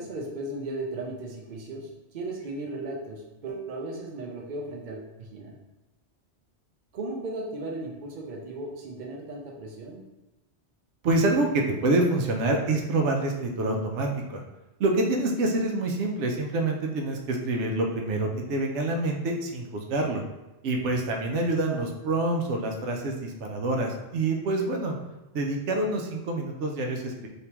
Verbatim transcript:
Después de un día de trámites y juicios, quiero escribir relatos, pero a veces me bloqueo frente a la página. ¿Cómo puedo activar el impulso creativo sin tener tanta presión? Pues algo que te puede funcionar es probar la escritura automática. Lo que tienes que hacer es muy simple, simplemente tienes que escribir lo primero que te venga a la mente sin juzgarlo. Y pues también ayudan los prompts o las frases disparadoras. Y pues bueno, dedicar unos cinco minutos diarios a escribir